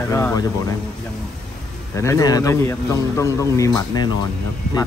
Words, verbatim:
ก็พอจะบอกได้แต่นั้นเนี่ยต้องต้องต้องต้องมีหมัดแน่นอนครับ